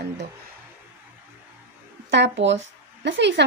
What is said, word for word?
Tapos, nasa isang